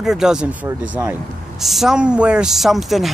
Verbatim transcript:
Doesn't for design. Somewhere something